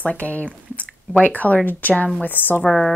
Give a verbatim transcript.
like a white colored gem with silver